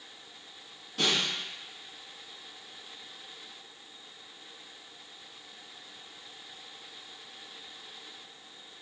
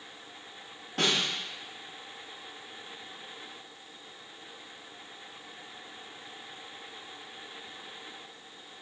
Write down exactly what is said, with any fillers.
(no speech)